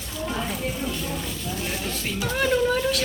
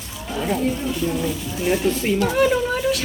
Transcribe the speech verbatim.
เนื้อจุดซี่มากดูเนื้อดู